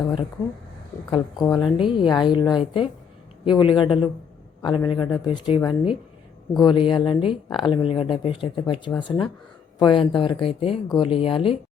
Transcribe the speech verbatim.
వరకు కలుపుకోవాలండి. ఈ ఆయిల్లో అయితే ఈ ఉల్లిగడ్డలు అల్లం ఎల్లిగడ్డ పేస్ట్ ఇవన్నీ గోలియాలండి. అల్లం ఎల్లిగడ్డ పేస్ట్ అయితే పచ్చివాసన పోయేంత వరకు అయితే గోలియాలి.